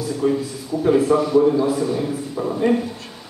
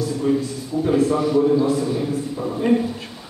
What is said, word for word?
koji bi se skupljali svake godine nose u engleski parlament,